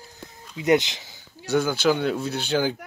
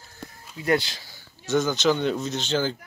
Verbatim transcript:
Widać zaznaczony, uwidoczniony